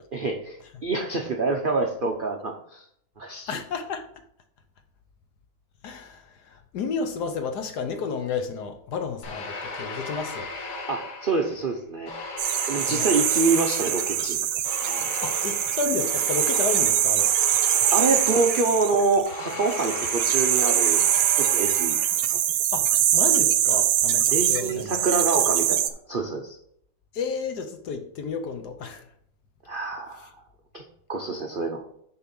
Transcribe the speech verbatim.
ええ、いい話ですけど、だいぶやばいストーカーな話。耳をすませば確か猫の恩返しのバロンさんだってできますよ。あ、そうです、そうですね。実際行ってみましたね、ロケ地。あ、行ったんですか？ロケ地あるんですか？あれ、あれ東京の高尾山に行く途中にある一つ駅。あ、マジですか？レジ桜ヶ丘みたいな。そうです、そうです。えー、じゃあちょっと行ってみよう、今度。結構そうですね、そういうの。